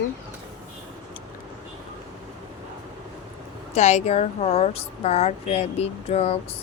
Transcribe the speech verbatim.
tiger, horse, bird, rabbit, dogs,